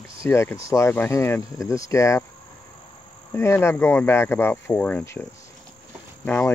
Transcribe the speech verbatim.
See, I can slide my hand in this gap, and I'm going back about four inches. Now